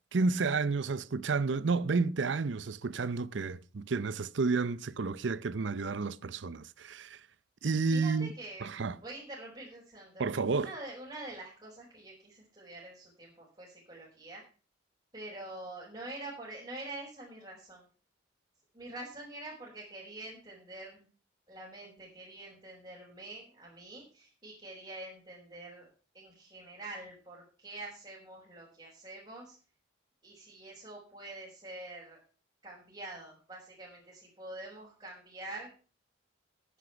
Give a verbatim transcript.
quince años escuchando, no, veinte años escuchando que quienes estudian psicología quieren ayudar a las personas. Y, Fíjate que ajá, voy a interrumpirte un por segundo. favor. Una de, una de las cosas que yo quise estudiar en su tiempo fue psicología, pero no era por, e- no era esa mi razón. Mi razón era porque quería entender la mente, quería entenderme a mí y quería entender en general por qué hacemos lo que hacemos y si eso puede ser cambiado. Básicamente, si podemos cambiar